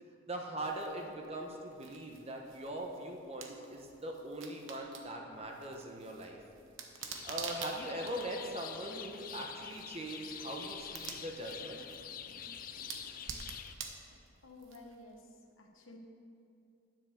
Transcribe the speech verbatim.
the harder it becomes to believe that your viewpoint is the only one that matters in your life. Uh, have you ever met someone who actually changed how you see the judgment? Oh, well, yes, actually.